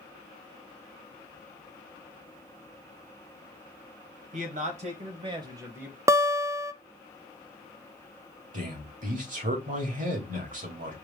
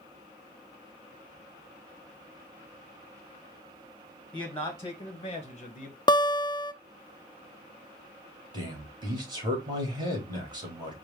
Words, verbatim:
He had not taken advantage of the... Damn beasts hurt my head, Naxxamud.